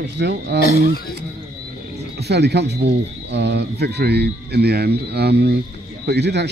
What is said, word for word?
Still, um, a fairly comfortable uh, victory in the end, um, but you did actually